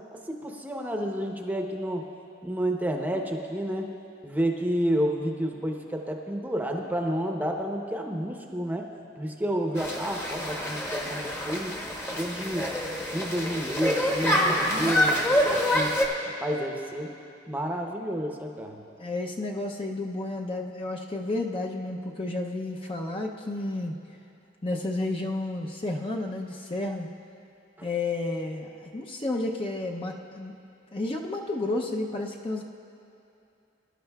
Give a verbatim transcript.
assim por cima, né? Às vezes a gente vê aqui no, no internet, aqui, né? Vê que eu vi que os bois ficam até pendurados para não andar, para não criar músculo, né? Por isso que eu vi a ah, foda aqui no telefone cheio de fibras no meio. Rapaz, deve ser maravilhoso essa carne. É, esse negócio aí do boi andar, eu acho que é verdade mesmo, porque eu já vi falar que nessas regiões serranas, né, de serra, é, não sei onde é que é, a região do Mato Grosso ali, parece que tem umas